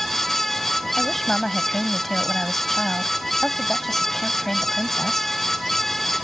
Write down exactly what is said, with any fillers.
I wish Mama had trained me to it when I was a child. Love the Duchess of Kent trained the princess.